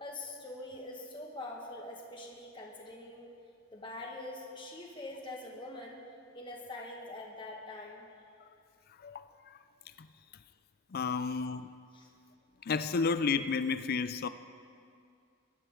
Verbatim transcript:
Her story is so powerful, especially considering the barriers she faced as a woman in a science at that time. Um, Absolutely, it made me feel so